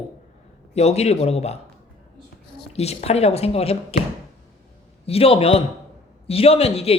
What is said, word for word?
여기를 뭐라고 봐? 이십팔이라고 생각을 해볼게. 이러면 이러면 이게